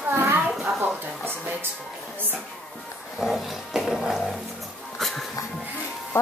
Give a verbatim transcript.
I bought them some eggs for us.